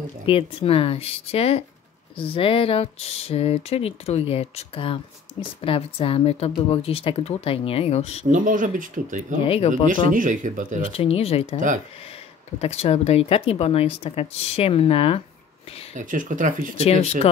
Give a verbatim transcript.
piętnaście zero trzy, czyli trójeczka. I sprawdzamy. To było gdzieś tak tutaj, nie? Już. No może być tutaj. No. Jego, bo jeszcze to... niżej chyba teraz. Jeszcze niżej, tak? Tak. To tak trzeba delikatnie, bo ona jest taka ciemna. Tak, ciężko trafić w te ciężko.